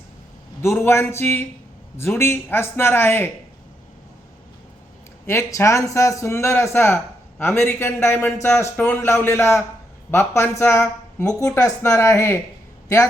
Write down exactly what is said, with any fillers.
दुर्वांची जुडी असणार आहे. एक छानसा सुंदर असा अमेरिकन डायमंडचा स्टोन लावलेला बाप्पांचा मुकुट असणार आहे. त्या